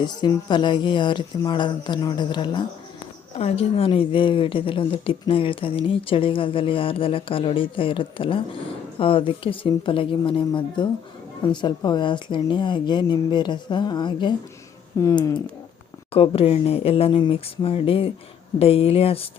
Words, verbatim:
ಸಿಂಪಲ್ಲಾಗಿ ಯಾವ ರೀತಿ ಮಾಡೋದಂತ ನೋಡಿದ್ರಲ್ಲ. ಹಾಗೆ ನಾನು ಇದೇ ವಿಡಿಯೋದಲ್ಲಿ ಒಂದು ಟಿಪ್ನ ಹೇಳ್ತಾ ಇದ್ದೀನಿ. ಚಳಿಗಾಲದಲ್ಲಿ ಯಾರ್ದೆಲ್ಲ ಕಾಲು ಹೊಡಿತಾ ಇರುತ್ತಲ್ಲ ಅದಕ್ಕೆ ಸಿಂಪಲ್ಲಾಗಿ ಮನೆ ಮದ್ದು ಒಂದು ಸ್ವಲ್ಪ ವ್ಯಾಸಲೆಣ್ಣೆ ಹಾಗೆ ನಿಂಬೆ ರಸ ಹಾಗೆ ಕೊಬ್ಬರಿ ಎಣ್ಣೆ ಎಲ್ಲನೂ ಮಿಕ್ಸ್ ಮಾಡಿ ಡೈಲಿ ಹಚ್ತಾ